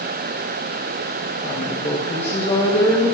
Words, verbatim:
Um, go pieces on it.